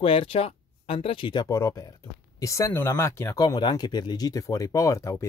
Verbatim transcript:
quercia, antracite a poro aperto. Essendo una macchina comoda anche per le gite fuori porta o per